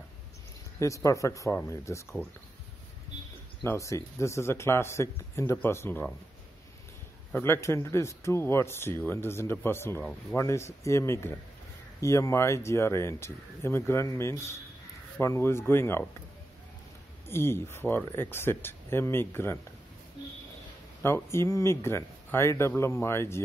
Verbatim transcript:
It's perfect for me, this code. Now see, this is a classic interpersonal round. I would like to introduce two words to you in this interpersonal round. One is emigrant, E M I G R A N T. Emigrant means one who is going out. E for exit, emigrant. Now immigrant, I M M I G